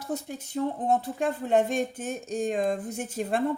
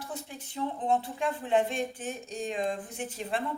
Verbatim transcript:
introspection, ou en tout cas vous l'avez été, et euh, vous étiez vraiment